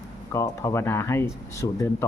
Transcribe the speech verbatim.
ก็ภาวนาให้ศูนย์เดินต่อ